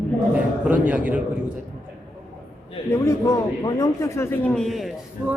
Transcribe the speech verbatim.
네, 그런 이야기를 그리고자 했습니다. 네, 우리 그 권용택 선생님이 수원